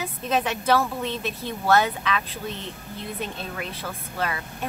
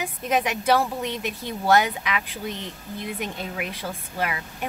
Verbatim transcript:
because I don't believe that he was actually using a racial slur.